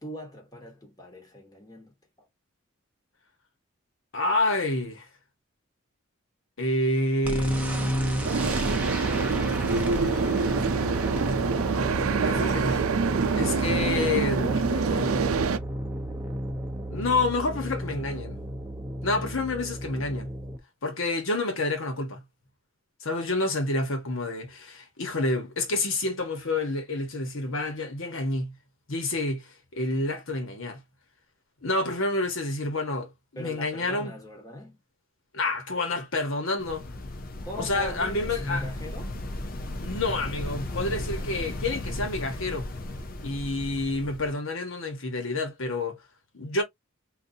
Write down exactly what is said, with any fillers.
tú atrapar a tu pareja engañándote? Ay. em, es que... No, mejor prefiero que me engañen. No, prefiero mil veces que me engañen. Porque yo no me quedaría con la culpa. ¿Sabes? Yo no sentiría feo como de, híjole, es que sí siento muy feo el, el hecho de decir, va, ya, ya engañé, ya hice el acto de engañar. No, prefiero mil veces decir, bueno, me Pero la engañaron, perdonas, ¿verdad? nah, que voy a andar perdonando. O ¿Cómo? sea, a mí me... ¿Eres a- migajero? no, amigo, podría decir que quieren que sea migajero y me perdonarían una infidelidad, pero yo